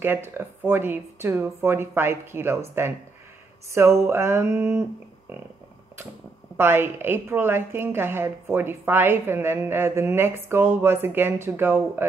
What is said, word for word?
get forty to forty-five kilos then. So um, by April, I think I had forty-five, and then uh, the next goal was again to go uh,